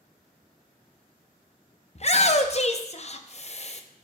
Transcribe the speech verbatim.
(no speech)